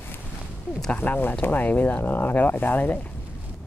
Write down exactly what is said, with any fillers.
Khả năng là chỗ này bây giờ nó là cái loại cá đấy đấy.